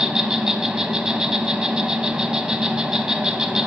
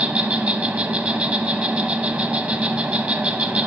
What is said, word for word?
(no speech)